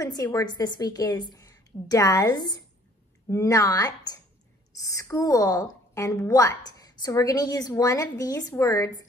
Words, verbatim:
frequency words this week is does, not, school, and what. So we're going to use one of these words